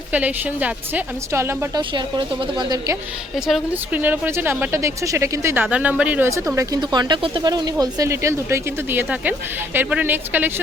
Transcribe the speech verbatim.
Collection যাচ্ছে, আমি stall নাম্বারটাও share করে তোমরা তোমাদেরকে। এছাড়াও কিন্তু স্ক্রিনের ওপরে যে নাম্বারটা দেখছো সেটা কিন্তু এই দাদার নাম্বারই রয়েছে, তোমরা কিন্তু কন্ট্যাক্ট করতে পারো, উনি হোলসেল রিটেল দুটোই কিন্তু দিয়ে থাকেন। এরপরে নেক্সট কালেকশন